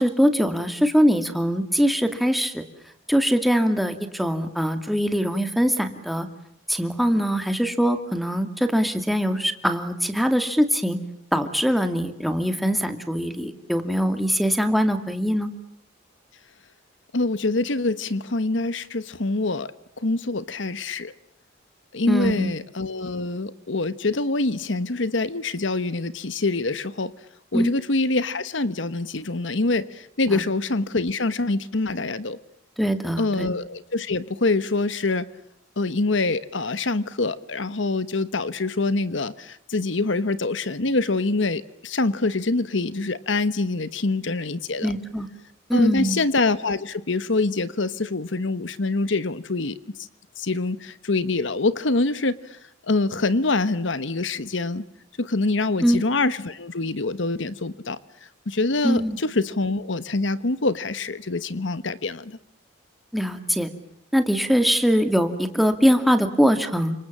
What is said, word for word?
是多久了？是说你从记事开始，就是这样的一种，呃，注意力容易分散的情况呢？还是说可能这段时间有什呃，其他的事情导致了你容易分散注意力，有没有一些相关的回忆呢？呃，我觉得这个情况应该是从我工作开始。因为，嗯。呃，我觉得我以前就是在应试教育那个体系里的时候，我这个嗯。注意力还算比较能集中的。因为那个时候上课一上上一天嘛，大家都。对的对呃，的。就是也不会说是，呃，因为，呃，上课，然后就导致说那个自己一会儿一会儿走神。那个时候因为上课是真的可以就是安安静静地听整整一节的。没错，嗯，但现嗯。在的话就是别说一节课四十五分钟、五十分钟这种注意集集中注意力了，我可能就是，呃，很短很短的一个时间，就可能你让我集中嗯。二十分钟注意力，我都有点做不到。我觉得嗯。就是从我参加工作开始，这个情况改变了的。了解，那的确是有一个变化的过程。